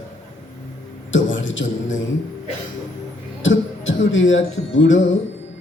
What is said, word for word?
তোমার জন্যে থুরথুরে এক বুড়ো